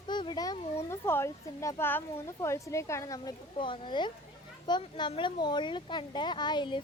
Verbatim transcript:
ഇപ്പോൾ ഇവിടെ മൂന്ന് ഫോൾസ് ഉണ്ട്. അപ്പോൾ ആ മൂന്ന് ഫോൾസിലേക്കാണ് നമ്മളിപ്പോൾ പോകുന്നത്. ഇപ്പം നമ്മൾ മുകളിൽ കണ്ട ആ എലിഫ